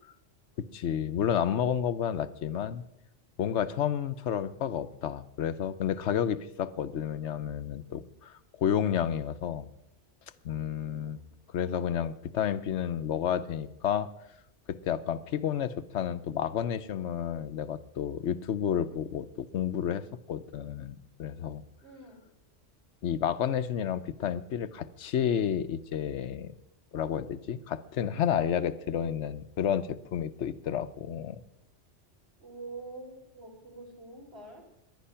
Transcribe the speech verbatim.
그치. 물론 안 먹은 것보단 낫지만 뭔가 처음처럼 효과가 없다. 그래서 근데 가격이 비쌌거든. 왜냐하면은 또 고용량이어서 음 그래서 그냥 비타민 B는 먹어야 되니까 그때 약간 피곤에 좋다는 또 마그네슘을 내가 또 유튜브를 보고 또 공부를 했었거든. 그래서 음. 이 마그네슘이랑 비타민 B를 같이 이제 뭐라고 해야 되지? 같은 한 알약에 들어있는 그런 제품이 또 있더라고. 오, 와, 그거 좋은걸?